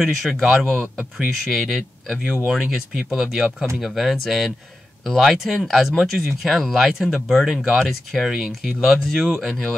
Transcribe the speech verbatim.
Pretty sure God will appreciate it of you warning his people of the upcoming events, and lighten, as much as you can, lighten the burden God is carrying. He loves you and he'll